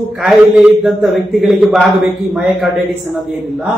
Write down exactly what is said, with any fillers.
ಕಾಯಿಲೆ ಇದ್ದಂತ ವ್ಯಕ್ತಿಗಳಿಗೆ ಆಗಬೇಕು ಈ ಮಯೋಕಾರ್ಡೈಟಿಸ್ ಅನ್ನೋದೇನಿಲ್ಲ.